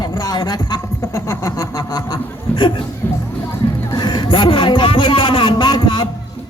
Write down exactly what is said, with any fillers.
ของเรานะครับดอนหันขอบคุณดอนหันมากครับ